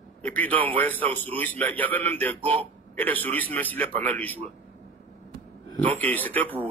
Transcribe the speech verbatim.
Et puis, ils doivent envoyer ça aux souris. Il y avait même des gars et des souris même s'il est pendant le jour. Donc, c'était pour